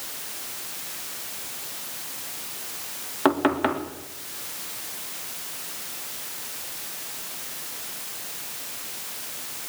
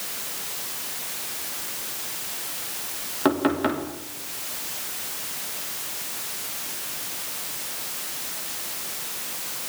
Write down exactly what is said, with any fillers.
(no speech)